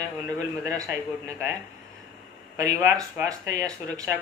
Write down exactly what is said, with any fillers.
honourable Madras high court ने कहा है परिवार स्वास्थ्य या सुरक्षा